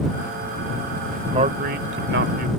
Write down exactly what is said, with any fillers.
Our green could not be